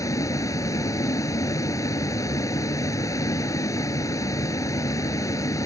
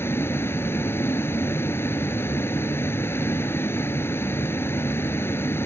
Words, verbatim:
(no speech)